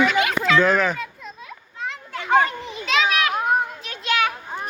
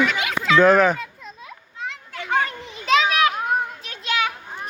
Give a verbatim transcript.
Deve.